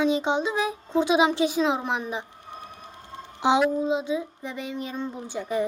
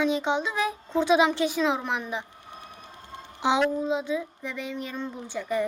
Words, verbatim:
saniye kaldı ve kurt adam kesin ormanda. Avladı ve benim yerimi bulacak. Evet.